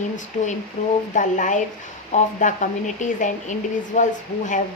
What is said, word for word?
aims to improve the lives of the communities and individuals who have